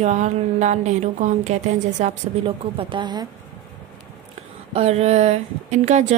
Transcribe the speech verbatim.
जवाहरलाल नेहरू को हम कहते हैं, जैसे आप सभी लोग को पता है। और इनका